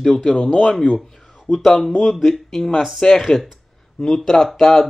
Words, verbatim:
Deuteronômio, o Talmud em Masechet, no tratado